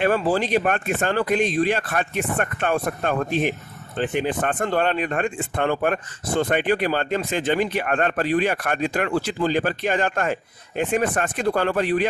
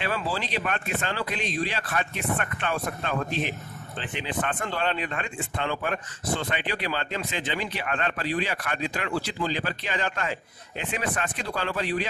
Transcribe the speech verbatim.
एवं बोनी के बाद किसानों के लिए यूरिया खाद की सख्त आवश्यकता होती है। ऐसे में शासन द्वारा निर्धारित स्थानों पर सोसाइटियों के माध्यम से जमीन के आधार पर यूरिया खाद वितरण उचित मूल्य पर किया जाता है। ऐसे में शासकीय दुकानों पर यूरिया